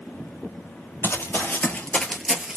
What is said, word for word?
(no speech)